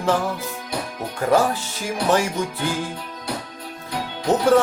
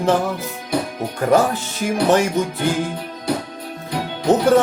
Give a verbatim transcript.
Нас у кращім майбутті.